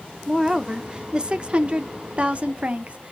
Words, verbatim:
Moreover, the six hundred thousand francs